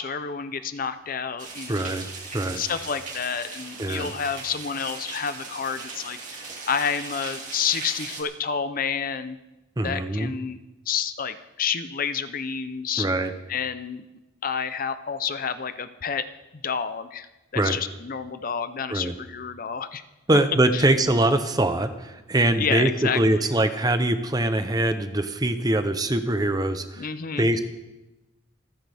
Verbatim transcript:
so everyone gets knocked out, and right, right. stuff like that. And yeah. you'll have someone else have the card that's like, I'm a sixty foot tall man mm-hmm. that can like shoot laser beams, right. and I have also have like a pet dog that's right. just a normal dog, not a right. superhero dog. But but takes a lot of thought, and yeah, basically exactly. it's like, how do you plan ahead to defeat the other superheroes mm-hmm. based